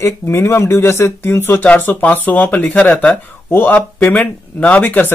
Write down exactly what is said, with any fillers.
एक minimum due जैसे तीन सौ, चार सौ, पांच सौ वहां पर लिखा रहता है, वो आप पेमेंट ना भी कर सकते